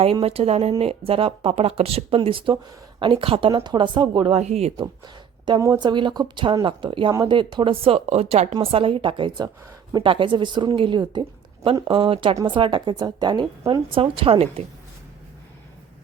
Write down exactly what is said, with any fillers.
डाळिंबाच्या दाण्याने जरा पापड आकर्षक पण दिसतो आणि खाताना थोडासा गोडवाही येतो, त्यामुळं चवीला खूप छान लागतं. यामध्ये थोडंसं चाट मसालाही टाकायचं, मी टाकायचं विसरून गेली होती, पण चाट मसाला टाकायचा, त्याने पण चव छान येते.